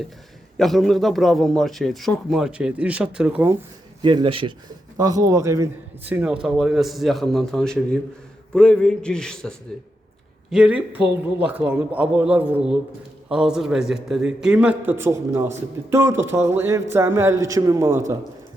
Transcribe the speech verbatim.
Yaxınlıqda Bravo Market, Şok Market, İrşad Telekom yerləşir. Daxil olaq evin içi ilə otaqları ilə sizi yaxından tanış edeyim. Bura evin giriş hissəsidir. Yeri poldu, laklanıb, aboylar vurulub, hazır vəziyyətdədir. Qiymət də çox münasibdir. dörd otaqlı ev cəmi əlli iki min manata.